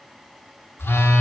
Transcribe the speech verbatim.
(no speech)